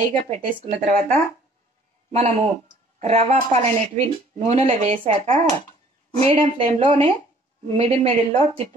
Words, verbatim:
డ్రైగా పెట్టేసుకున్న తర్వాత మనము రవ్వ అప్పాలు అనేటివి నూనెలో వేసాక మీడియం ఫ్లేమ్లోనే మిడిల్ మిడిల్లో తిప్పు